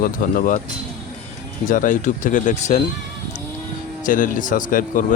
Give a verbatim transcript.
ধন্যবাদ। যারা ইউটিউব থেকে দেখছেন চ্যানেলটি সাবস্ক্রাইব করবেন।